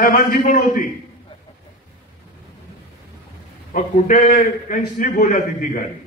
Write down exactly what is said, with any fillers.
साहेबांची पण होती, मग कुठे काही स्लिप हो जाती थी गाड़ी।